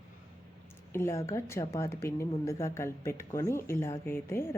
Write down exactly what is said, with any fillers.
ఇలాగా చపాతి పిండి ముందుగా కలిపి పెట్టుకొని ఇలాగైతే